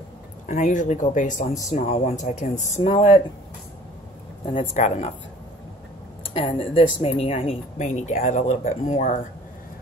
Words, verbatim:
And I usually go based on smell. Once I can smell it, then it's got enough. And this may mean I need, may need to add a little bit more